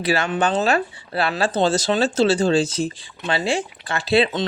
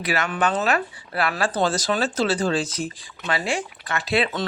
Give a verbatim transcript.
গ্রাম বাংলার রান্না তোমাদের সামনে তুলে ধরেছি, মানে কাঠের